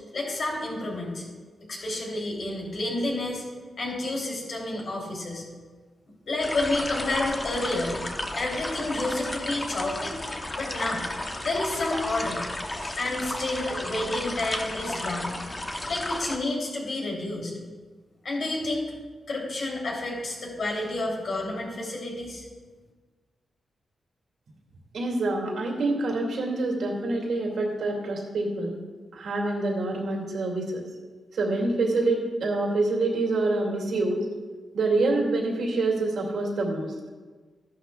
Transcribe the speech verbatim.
like some improvements, especially in cleanliness and queue system in offices. Like when we compare with earlier, everything used to be chaotic, but now there is some order and still waiting time is long, like which needs to be reduced. And do you think corruption affects the quality of government facilities? Yes, uh, I think corruption is definitely affect the trust people have in the government services. So when facility, uh, facilities are uh, misused, the real beneficiaries suffers the most.